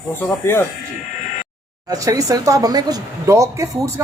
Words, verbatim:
दो सौ का पेयर। अच्छा ये सर, तो आप हमें कुछ डॉग के फूड्स का